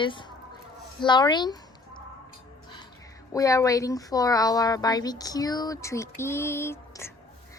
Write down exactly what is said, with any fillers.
Is Lauren. We are waiting for our barbecue to eat.